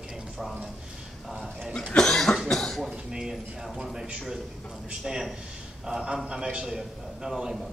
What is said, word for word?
came from. And, uh, and it's very important to me, and I want to make sure that people understand. Uh, I'm, I'm actually a, a, not only a